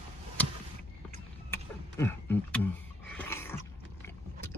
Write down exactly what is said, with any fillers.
Mm, mm, mm.